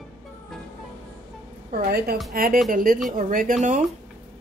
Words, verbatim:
All right, I've added a little oregano.